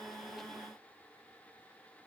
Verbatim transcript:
(no speech)